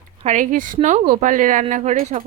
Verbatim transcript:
হরে কৃষ্ণ, গোপালের রান্নাঘরে সকল